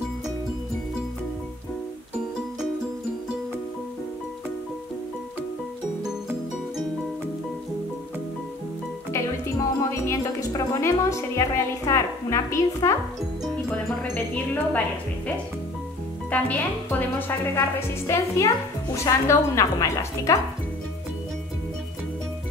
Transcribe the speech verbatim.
El último movimiento que os proponemos sería realizar una pinza y podemos repetirlo varias veces. También podemos agregar resistencia usando una goma elástica.